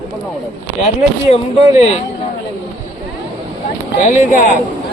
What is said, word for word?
இரநூத்தி எண்பது கேளுங்க.